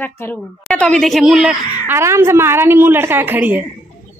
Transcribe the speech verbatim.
करूँ तो अभी देखिए मुँह आराम से महारानी मुँह लटका खड़ी है।